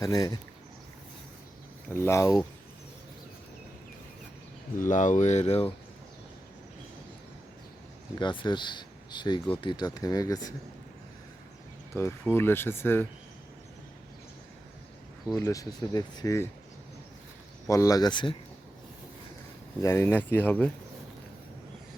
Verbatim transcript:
এখানে লাউ লাউয়েরও গাছের সেই গতিটা থেমে গেছে, তবে ফুল এসেছে ফুল এসেছে দেখছি পল্লা গাছে, জানি না কি হবে।